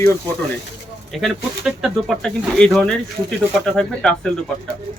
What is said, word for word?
Pure কটনে। এখানে প্রত্যেকটা দোপাট্টা কিন্তু এই ধরনের সুতি দোপাট্টা থাকবে, টাসেল দোপাট্টা।